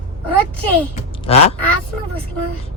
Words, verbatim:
Roche. Ha? Asma basma.